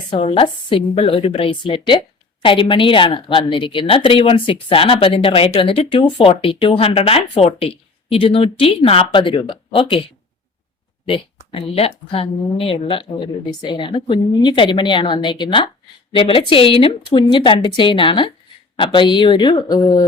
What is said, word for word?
ഉള്ള സിമ്പിൾ ഒരു ബ്രേസ്ലെറ്റ് കരിമണിയിലാണ് വന്നിരിക്കുന്നത്. ത്രീ വൺ സിക്സ് ആണ്. അപ്പൊ ഇതിന്റെ റേറ്റ് വന്നിട്ട് to forty two hundred and forty ഇരുന്നൂറ്റി നാൽപ്പത് രൂപ. ഓക്കെ, ദേ നല്ല ഭംഗിയുള്ള ഒരു ഡിസൈനാണ്. കുഞ്ഞു കരിമണിയാണ് വന്നേക്കുന്നത്. അതേപോലെ ചെയിനും കുഞ്ഞു തണ്ട് ചെയിനാണ്. അപ്പൊ ഈ ഒരു